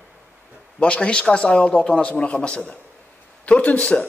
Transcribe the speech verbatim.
Boshqa hech qaysi ayolda ota-onasi bunaqa emas edi. to'rtinchisi,